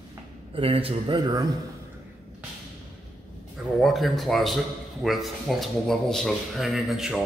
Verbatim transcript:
Heading into the bedroom, I have a walk-in closet with multiple levels of hanging and shelving.